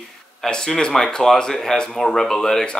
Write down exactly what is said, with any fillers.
as soon as my closet has more Rebeletics,